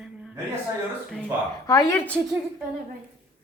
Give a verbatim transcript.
Nereye sayıyoruz? Mutfağa. Hayır, çekil git ben eve.